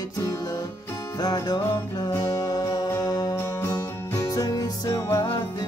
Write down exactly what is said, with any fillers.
ที่เลิกฟ้าดอกลาใจสว่าง